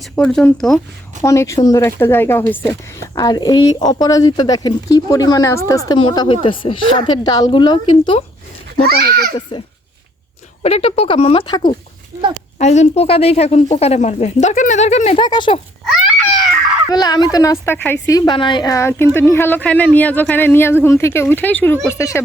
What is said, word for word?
পর্যন্ত অনেক সুন্দর একটা জায়গা হয়েছে। আর এই অপরাজিতা দেখেন কি পরিমাণে আস্তে আস্তে মোটা হইতেছে, সাথে ডালগুলোও কিন্তু মোটা হয়ে যেতেছে। ওটা একটা পোকা, মামা থাকুক, একজন পোকা দেখে এখন পোকারে মারবে। দরকার নেই দরকার নেই, থাক, আসো। বলে আমি তো নাস্তা খাইছি বানাই, কিন্তু নিহালও খায় না, নিয়াজও খায় না। নিয়াজ ঘুম থেকে উঠেই শুরু করছে সে